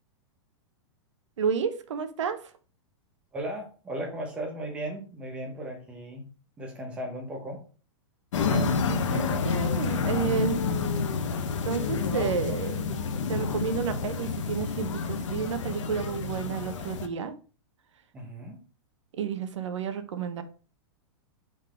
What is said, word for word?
Luis, ¿cómo estás? Hola, hola, ¿cómo estás? Muy bien, muy bien por aquí, descansando un poco. Eh, entonces, eh, te recomiendo una peli si tienes tiempo. Vi una película muy buena el otro día Ujú. y dije, se la voy a recomendar.